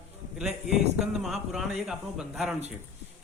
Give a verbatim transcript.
એટલે એ સ્કંદ મહાપુરાણ એક આપણું બંધારણ છે